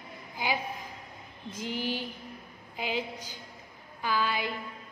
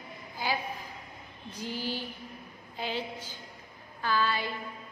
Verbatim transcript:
F G H I